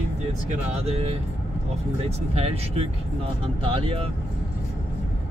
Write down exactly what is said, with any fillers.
Wir sind jetzt gerade auf dem letzten Teilstück nach Antalya.